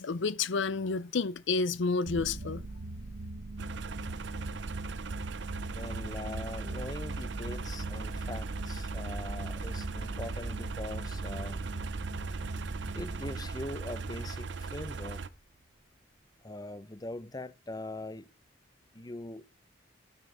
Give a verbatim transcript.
Which one you think is more useful? And uh, knowing details and facts uh, is important because uh, it gives you a basic framework. Uh, without that, uh, you